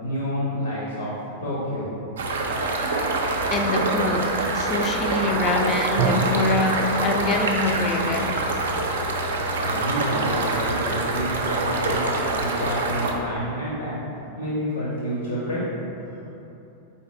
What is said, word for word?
neon lights of Tokyo. And the food, sushi, ramen, tempura. I'm getting hungry again. Me too. Every restaurant feels like a tiny map, maybe for a future trip.